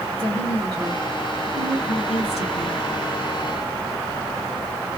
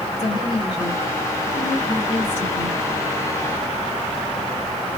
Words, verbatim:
Double neutral. Overcome instantly.